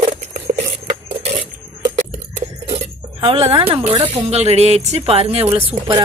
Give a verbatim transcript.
அவ்வளோதான், நம்மளோட பொங்கல் ரெடி ஆயிடுச்சு. பாருங்கள் எவ்வளோ சூப்பராக